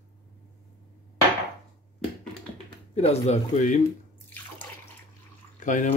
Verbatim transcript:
Biraz daha koyayım. Kaynama